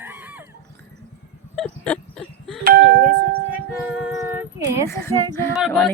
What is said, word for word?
কেসে গো কেসে গো